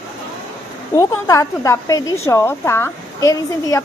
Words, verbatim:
O contato da P D J, tá? Eles enviam